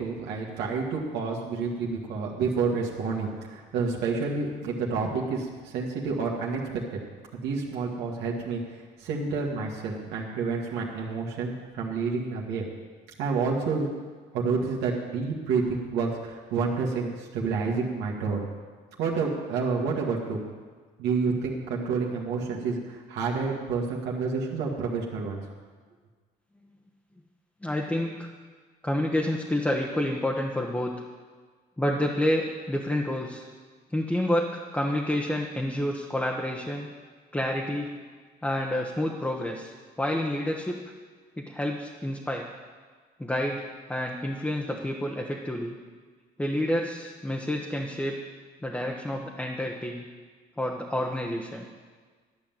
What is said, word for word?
I try to pause briefly because, before responding, uh, especially if the topic is sensitive or unexpected. These small pause helps me center myself and prevents my emotion from leading away. I have also noticed that deep breathing works wonders in stabilizing my tone. What, ab- uh, what about you? Do you think controlling emotions is harder in personal conversations or professional ones? I think communication skills are equally important for both, but they play different roles. In teamwork, communication ensures collaboration, clarity, and uh, smooth progress, while in leadership, it helps inspire, guide, and influence the people effectively. A leader's message can shape the direction of the entire team or the organization.